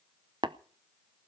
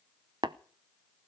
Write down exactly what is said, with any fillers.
(no speech)